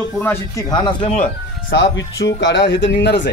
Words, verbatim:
पूर्ण अशी इतकी घाण असल्यामुळं साप, बिच्छू, काड्या हे तर निघणारच आहे।